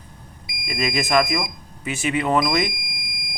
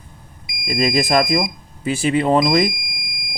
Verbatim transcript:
ये देखिए साथियों, पीसीबी ऑन हुई